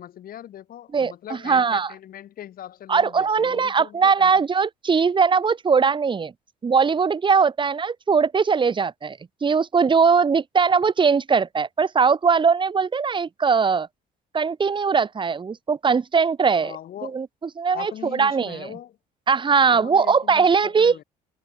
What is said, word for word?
मतलब यार देखो, वे- मतलब हाँ। एंटरटेनमेंट के हिसाब से और लोग देखते हैं, उन्होंने ना मूवी तो अपना उनको ना एंट- जो चीज है ना वो छोड़ा नहीं है। बॉलीवुड क्या होता है ना, छोड़ते चले जाता है कि उसको जो दिखता है ना वो चेंज करता है, पर साउथ वालों ने बोलते हैं ना एक कंटिन्यू रखा है, उसको कंस्टेंट रहे हाँ वो कि उन- उसने उन्हें अपनी ही छोड़ा निश में नहीं है है। वो, हाँ वो उन्होंने वो एक निश पहले भी पकड़े हुए हैं।